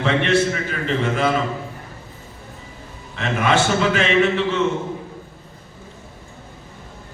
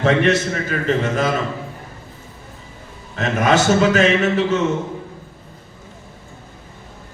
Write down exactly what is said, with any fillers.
పనిచేసినటువంటి విధానం, ఆయన రాష్ట్రపతి అయినందుకు